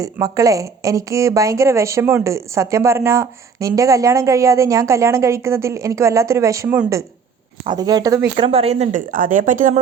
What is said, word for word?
മക്കളെ, എനിക്ക് ഭയങ്കര വിഷമമുണ്ട്. സത്യം പറഞ്ഞാൽ നിന്റെ കല്യാണം കഴിയാതെ ഞാൻ കല്യാണം കഴിക്കുന്നതിൽ എനിക്ക് വല്ലാത്തൊരു വിഷമമുണ്ട്. അത് കേട്ടതും വിക്രം പറയുന്നുണ്ട്, അതേപ്പറ്റി നമ്മൾ